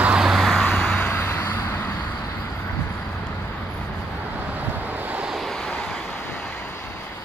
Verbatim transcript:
(no speech)